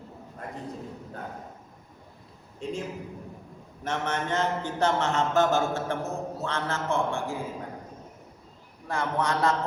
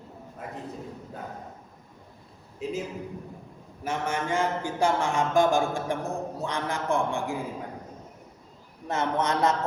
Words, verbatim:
Haji cinta. Ini namanya kita mahabbah baru ketemu mu'anaqah begini Pak. Nah, mu'anaqah